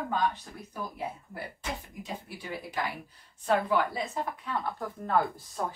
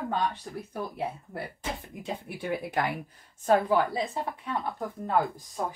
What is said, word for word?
much that we thought, yeah, we'll definitely, definitely do it again. So, right, let's have a count up of notes. So I